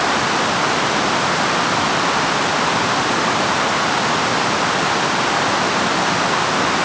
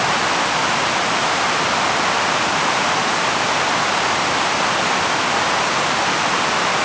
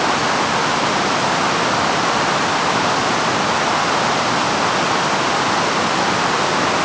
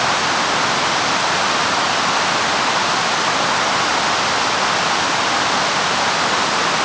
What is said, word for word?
(no speech)